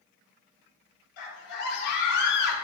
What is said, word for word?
(no speech)